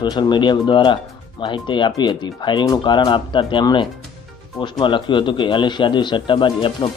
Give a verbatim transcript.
Social media દ્વારા માહિતી આપી હતી. ફાયરિંગનું કારણ આપતા તેમણે પોસ્ટમાં લખ્યું હતું કે એલિસ યાદવે સટ્ટાબાજ એપનો